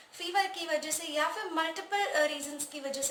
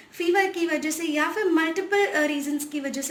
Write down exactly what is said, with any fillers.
fever की वजह से या फिर मल्टीपल रीजंस की वजह से